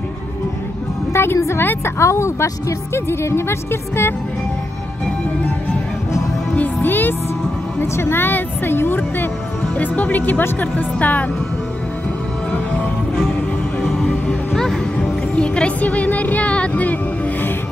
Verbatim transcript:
Так и называется аул башкирский, деревня башкирская. И здесь начинаются юрты Республики Башкортостан. Ах, какие красивые наряды!